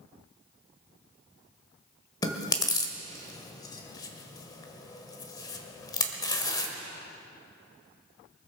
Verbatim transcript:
(no speech)